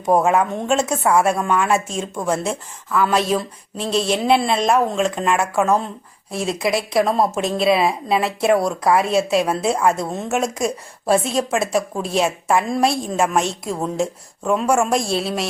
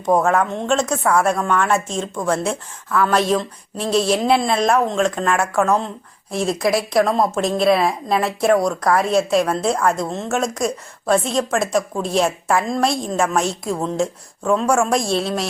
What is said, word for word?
போகலாம். உங்களுக்கு சாதகமான தீர்ப்பு வந்து அமையும். நீங்கள் என்னென்னலாம் உங்களுக்கு நடக்கணும், இது கிடைக்கணும் அப்படிங்கிற நினைக்கிற ஒரு காரியத்தை வந்து அது உங்களுக்கு வசியப்படுத்தக்கூடிய தன்மை இந்த மைக்கு உண்டு. ரொம்ப ரொம்ப எளிமை.